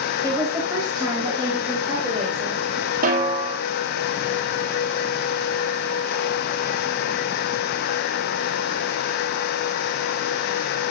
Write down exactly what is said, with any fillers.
It was the first time that they had been separated.